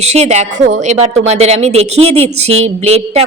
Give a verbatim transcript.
এসে দেখো এবার তোমাদের আমি দেখিয়ে দিচ্ছি ব্লেডটা